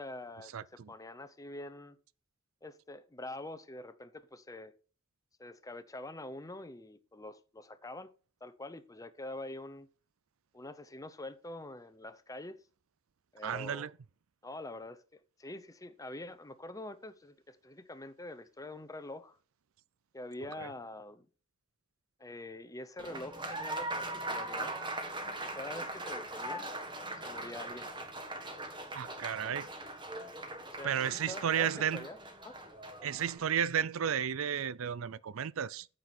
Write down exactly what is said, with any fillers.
Exacto. Se ponían así bien este, bravos y de repente pues se, se descabechaban a uno y pues los, los sacaban tal cual y pues ya quedaba ahí un, un asesino suelto en las calles. Pero, ándale. No, la verdad es que sí, sí, sí. Había, me acuerdo ahorita específicamente de la historia de un reloj que había... Okay. Eh, y ese reloj tenía la particularidad. Cada vez que te detenías, se moría alguien. Caray. O sea, pero esa historia es dentro. ¿Ah? Esa historia es dentro de ahí de, de donde me comentas.